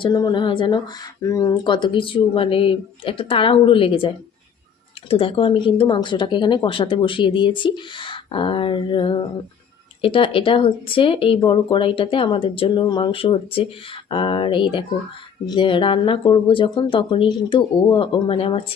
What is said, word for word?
জন্য মনে হয় যেন কত কিছু মানে একটা তাড়াহুড়ো লেগে যায়। তো দেখো আমি কিন্তু মাংসটাকে এখানে কষাতে বসিয়ে দিয়েছি। আর এটা এটা হচ্ছে এই বড় কড়াইটাতে আমাদের জন্য মাংস হচ্ছে। আর এই দেখো রান্না করব যখন তখনই কিন্তু ও মানে আমার